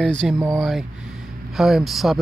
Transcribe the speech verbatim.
Is in my home suburb